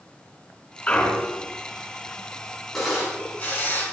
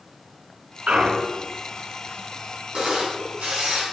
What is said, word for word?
(no speech)